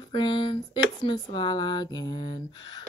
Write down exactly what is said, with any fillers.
Friends, it's Miss Lala again.